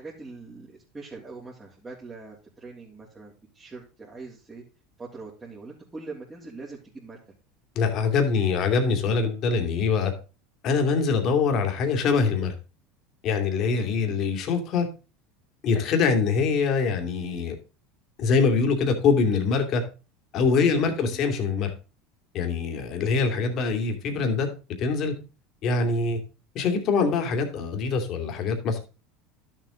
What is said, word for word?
الحاجات السبيشال قوي مثلا في بدله، في تريننج مثلا، في تيشيرت، عايز ايه فتره والتانيه، ولا انت كل ما تنزل لازم تجيب ماركه؟ لا، عجبني عجبني سؤالك ده، لان ايه بقى، انا بنزل ادور على حاجه شبه الماركه، يعني اللي هي ايه، اللي يشوفها يتخدع ان هي يعني زي ما بيقولوا كده كوبي من الماركه، او هي الماركه بس هي مش من الماركه. يعني اللي هي الحاجات بقى ايه، في براندات بتنزل، يعني مش هجيب طبعا بقى حاجات اديداس ولا حاجات مثلا